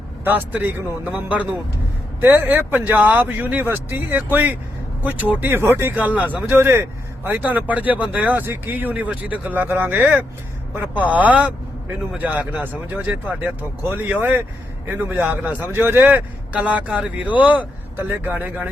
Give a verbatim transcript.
ਦਸ ਤਰੀਕ ਨੂੰ ਨਵੰਬਰ ਨੂੰ। ਤੇ ਇਹ ਪੰਜਾਬ ਯੂਨੀਵਰਸਿਟੀ ਇਹ ਕੋਈ ਕੋਈ ਛੋਟੀ ਮੋਟੀ ਗੱਲ ਨਾ ਸਮਝੋ ਜੇ। ਅਸੀਂ ਤੁਹਾਨੂੰ ਪੜ੍ਹੇ ਬੰਦੇ ਆ, ਅਸੀਂ ਕੀ ਯੂਨੀਵਰਸਿਟੀ ਦੀ ਗੱਲਾਂ ਕਰਾਂਗੇ। ਪਰ ਭਾ ਇਹਨੂੰ ਮਜ਼ਾਕ ਨਾ ਸਮਝੋ ਜੇ, ਤੁਹਾਡੇ ਹੱਥੋਂ ਖੋਲੀ ਹੋਏ, ਇਹਨੂੰ ਮਜ਼ਾਕ ਨਾ ਸਮਝੋ ਜੇ। ਕਲਾਕਾਰ ਵੀਰੋ ਕੱਲੇ ਗਾਣੇ ਗਾਣੇ